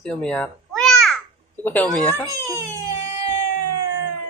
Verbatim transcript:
Sino umiyak? Kuya! Si Kuya umiyak?